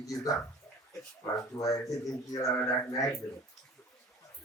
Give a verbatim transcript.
Gizem. Parti ayeti dinkiler olarak ne yapıyor?